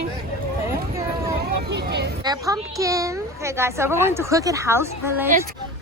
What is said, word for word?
They're pumpkin. Okay guys, so we're going to Crooked House Village. It's